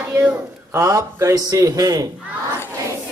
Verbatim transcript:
आप कैसे हैं?